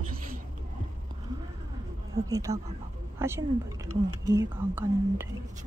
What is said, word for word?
여기다가 막 하시는 분들 너무 이해가 안 가는데